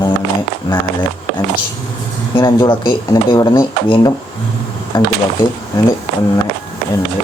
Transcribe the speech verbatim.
മൂന്ന് നാല് അഞ്ച് ഇങ്ങനെ അഞ്ച് ബ്ലോക്ക്. എന്നിട്ട് ഇവിടെ നിന്ന് വീണ്ടും അഞ്ച് ബ്ലോക്ക്. എന്നിട്ട് ഒന്ന് രണ്ട്